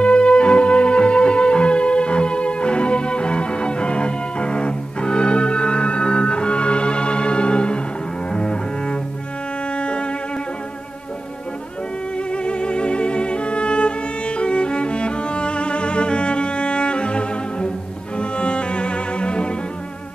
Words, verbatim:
(no speech)